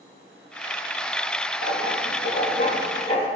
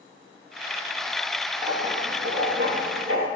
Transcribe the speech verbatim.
(no speech)